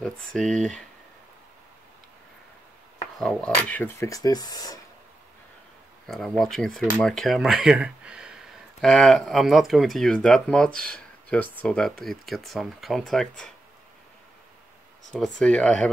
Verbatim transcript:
Let's see how I should fix this. God, I'm watching through my camera here. Uh, I'm not going to use that much, just so that it gets some contact. So let's see, I haven't